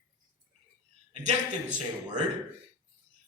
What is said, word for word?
And Deck didn't say a word.